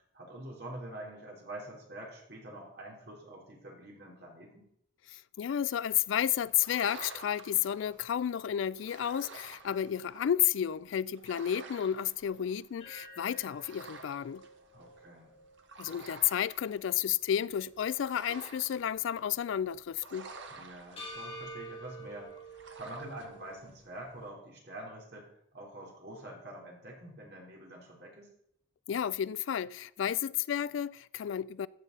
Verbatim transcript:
Hat unsere Sonne denn eigentlich als weißer Zwerg später noch Einfluss auf die verbliebenen Planeten? Ja, so als weißer Zwerg strahlt die Sonne kaum noch Energie aus, aber ihre Anziehung hält die Planeten und Asteroiden weiter auf ihren Bahnen. Okay. Also mit der Zeit könnte das System durch äußere Einflüsse langsam auseinanderdriften. Ja, jetzt so verstehe ich etwas mehr. Kann man denn einen weißen Zwerg oder auch die Sternriste auch aus großer Entfernung entdecken, wenn der Nebel dann schon weg ist? Ja, auf jeden Fall. Weiße Zwerge kann man über